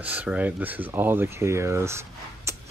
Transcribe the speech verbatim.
Right, this is all the K Os.